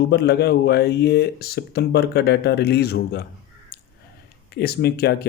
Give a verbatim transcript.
अक्टूबर लगा हुआ है, ये सितंबर का डाटा रिलीज़ होगा। इसमें क्या क्या